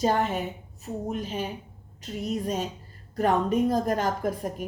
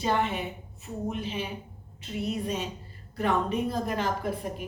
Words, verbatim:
क्या है, फूल हैं, ट्रीज़ हैं, ग्राउंडिंग अगर आप कर सकें